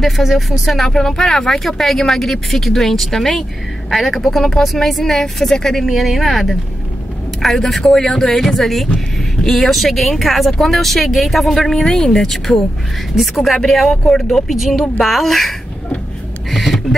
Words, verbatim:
poder fazer o funcional pra não parar. Vai que eu pegue uma gripe e fique doente também, aí daqui a pouco eu não posso mais ir, né, fazer academia nem nada. Aí o Dan ficou olhando eles ali e eu cheguei em casa. Quando eu cheguei, estavam dormindo ainda. Tipo, disse que o Gabriel acordou pedindo bala.